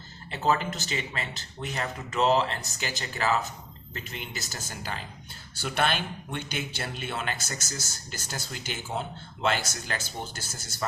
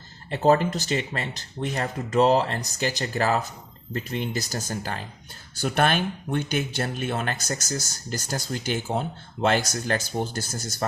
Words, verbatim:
According to statement, we have to draw and sketch a graph between distance and time. So time we take generally on x-axis, distance we take on y-axis. Let's suppose distance is five